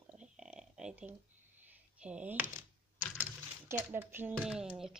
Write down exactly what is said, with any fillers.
I think. Okay, get the plane. You